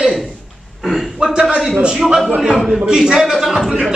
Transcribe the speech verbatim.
وانت غادي تمشي وغتقول لهم كتابه غتقول